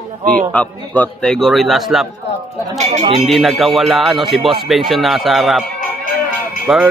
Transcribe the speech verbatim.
The up category last lap. Hindi nagkawala, no? Si Boss Benson nasa harap.